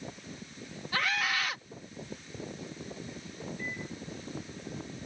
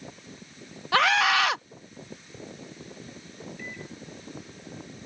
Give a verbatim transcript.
Ah!